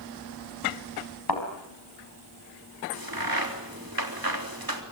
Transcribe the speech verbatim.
(no speech)